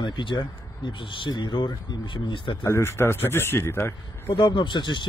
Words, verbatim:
Picie, nie przeczyścili rur i musimy niestety... Ale już teraz przeczyścili, tak? Podobno przeczyścili.